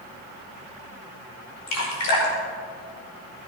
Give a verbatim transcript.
(no speech)